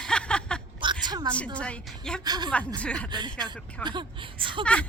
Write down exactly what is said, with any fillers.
꽉 찬 만두. 진짜 예쁜 만두야. 네가 그렇게 말. 속에